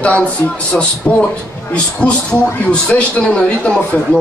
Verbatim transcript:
танци са спорт, изкуство и усещане на ритъма в едно.